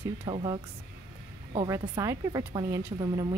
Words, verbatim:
two tow hooks. Over the side, we have our twenty inch aluminum